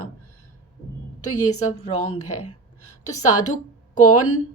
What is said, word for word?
तो ये सब रॉन्ग है। तो साधु कौन